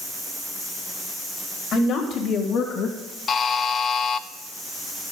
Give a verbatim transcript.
I'm not to be a worker.